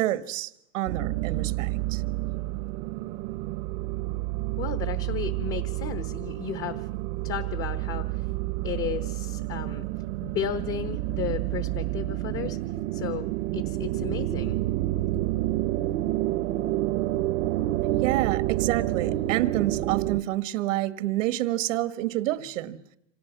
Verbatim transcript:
deserves honor and respect. Well, that actually makes sense. You, you have talked about how it is um, building the perspective of others, so it's it's amazing. Yeah, exactly. Anthems often function like national self introduction.